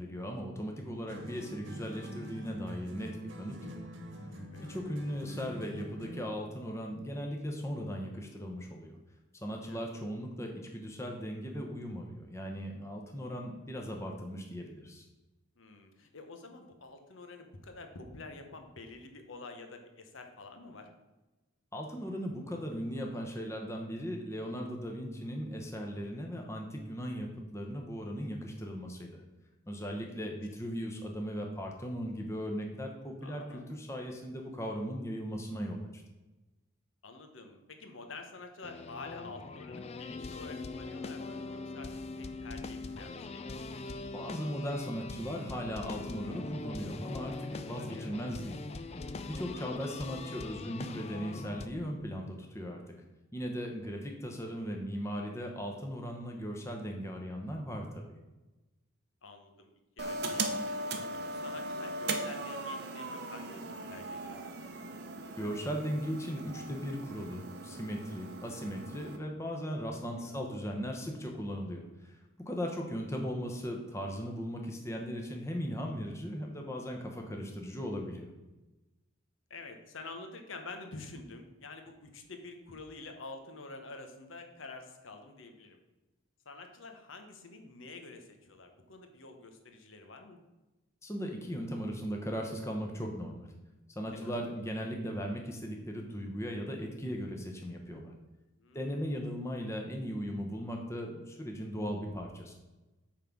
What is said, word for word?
veriyor ama otomatik olarak bir eseri güzelleştirdiğine dair net bir kanıt yok. Birçok ünlü eser ve yapıdaki altın oran genellikle sonradan yakıştırılmış oluyor. Sanatçılar çoğunlukla içgüdüsel denge ve uyum arıyor. Yani altın oran biraz abartılmış diyebiliriz. Hmm. E o zaman bu altın oranı bu kadar popüler yapan belirli bir olay ya da bir eser falan mı var? Altın oranı bu kadar ünlü yapan şeylerden biri Leonardo da Vinci'nin eserlerine ve antik Yunan yapıtlarına bu oranın yakıştırılmasıydı. Özellikle Vitruvius Adamı ve Parthenon gibi örnekler popüler kültür sayesinde bu kavramın yayılmasına yol açtı. Anladım. Peki modern sanatçılar hala altın oranı bilinçli olarak kullanıyorlar mı? Yoksa tek tercih edilen bir şey mi? Bazı modern sanatçılar hala altın oranı kullanıyor ama artık vazgeçilmez değil. Birçok çağdaş sanatçı özgünlük ve deneyselliği ön planda tutuyor artık. Yine de grafik tasarım ve mimaride altın oranla görsel denge arayanlar var tabii. Anladım. Yani sanatçılar görsel dengeyi ne çok hangisini tercih ediyor? Görsel denge için üçte bir kuralı, simetri, asimetri ve bazen rastlantısal düzenler sıkça kullanılıyor. Bu kadar çok yöntem olması tarzını bulmak isteyenler için hem ilham verici hem de bazen kafa karıştırıcı olabiliyor. Evet, sen anlatırken ben de düşündüm. Yani bu üçte bir kuralı ile altın oranı arasında kararsız kaldım diyebilirim. Sanatçılar hangisini neye göre seçiyorlar? Bu konuda bir yol göstericileri var mı? Aslında iki yöntem arasında kararsız kalmak çok normal. Değil mi? Sanatçılar genellikle vermek istedikleri duyguya ya da etkiye göre seçim yapıyorlar. Hmm. Deneme yanılmayla en iyi uyumu bulmak da sürecin doğal bir parçası.